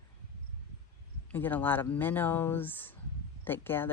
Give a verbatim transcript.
We get a lot of minnows that gather